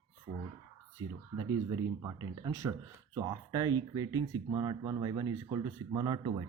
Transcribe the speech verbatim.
four zero. That is very important. And sure, so after equating sigma naught one y one is equal to sigma naught two y